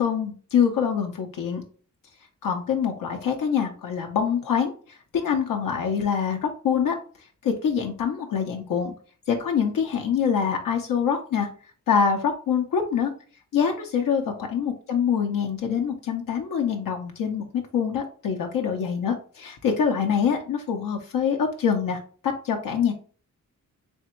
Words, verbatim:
tôm chưa có bao gồm phụ kiện. Còn cái một loại khác á nha, gọi là bông khoáng, tiếng Anh còn lại là rock wool á, thì cái dạng tấm hoặc là dạng cuộn sẽ có những cái hãng như là Isorock nè và Rockwool Group nữa. Giá nó sẽ rơi vào khoảng một trăm mười ngàn cho đến một trăm tám mươi ngàn đồng trên một mét vuông đó, tùy vào cái độ dày nữa. Thì cái loại này á, nó phù hợp với option nè, vách cho cả nhà.